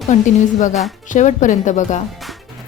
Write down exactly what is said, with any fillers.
Continuous बघा, शेवटपर्यंत बघा.